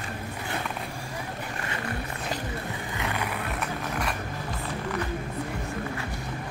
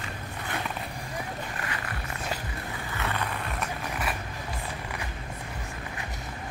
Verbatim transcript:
(no speech)